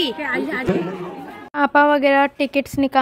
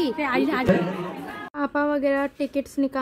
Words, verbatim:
पापा वगैरह टिकट्स निकाल